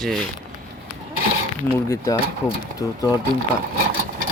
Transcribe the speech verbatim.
যে মুরগিটা খুব দ্রুত ডিম